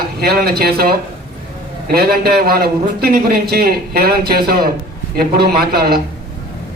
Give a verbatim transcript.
హేళన చేసో లేదంటే వాళ్ళ వృత్తిని గురించి హేళన చేసో ఎప్పుడూ మాట్లాడాల.